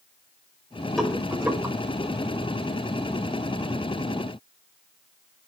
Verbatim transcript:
(no speech)